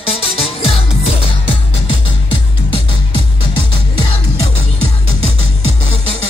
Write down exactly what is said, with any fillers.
(no speech)